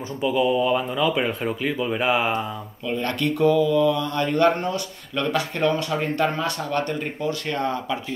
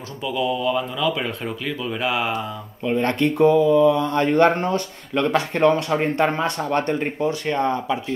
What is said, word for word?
un poco abandonado, pero el HeroClix volverá... Volverá Kiko a ayudarnos. Lo que pasa es que lo vamos a orientar más a Battle Reports y a partidas.